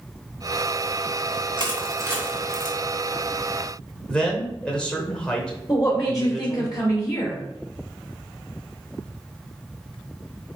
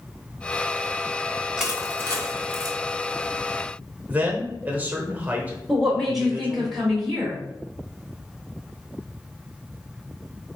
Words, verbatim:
Then, at a certain height... But what made you think of coming here?